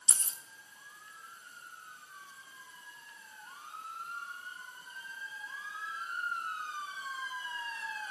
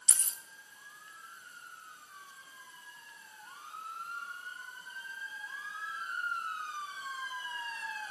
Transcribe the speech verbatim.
(no speech)